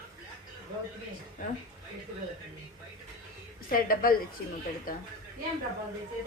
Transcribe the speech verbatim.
సరే డబ్బాలు తెచ్చి నువ్వు పెడతా. ఏం డబ్బాలు తెచ్చేది?